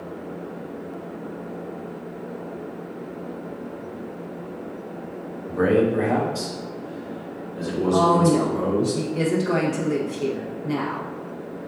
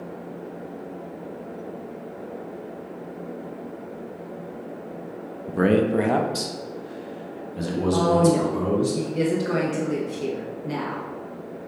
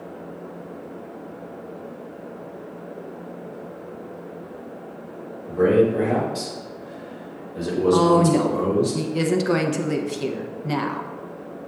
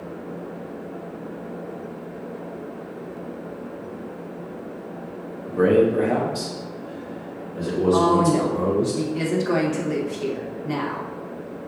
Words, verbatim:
Bray, perhaps, as it was oh, once no. proposed? He isn't going to live here now.